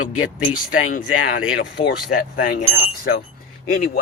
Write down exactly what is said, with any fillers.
get these things out. It'll force that thing out. So anyway.